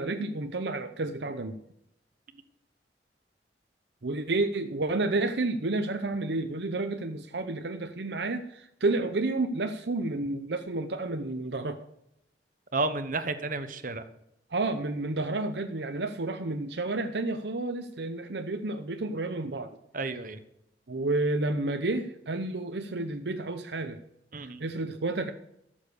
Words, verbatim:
الرجل ومطلع العكاز بتاعه جنبه، وايه وانا داخل بيقول لي مش عارف اعمل ايه، بيقول لي لدرجه ان اصحابي اللي كانوا داخلين معايا طلعوا جريهم لفوا من لفوا المنطقه من ظهرها. اه من ناحيه تانيه من الشارع. اه من من ظهرها بجد، يعني لفوا وراحوا من شوارع تانية خالص، لان احنا بيوتنا بيوتهم قريبه من بعض. ايوه ايوه. ولما جه قال له افرض البيت عاوز حاجه، م-م. افرض اخواتك